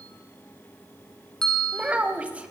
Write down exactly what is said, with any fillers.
Mouse.